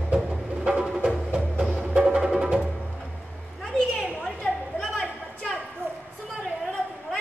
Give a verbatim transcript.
ನನಗೆ ವಾಲ್ಟರ್ ಮೊದಲ ಬಾರಿ ಪರಿಚಯ ಆಗಿದ್ದು ಸುಮಾರು ಎರಡು ತಿಂಗಳ